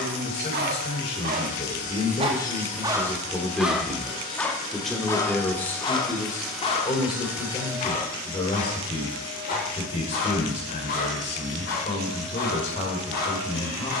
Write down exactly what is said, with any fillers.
The embellishing features of probability, the general air of scrupulous, almost of pedantic veracity, could be experienced and uh, seen from and told us how it was taken in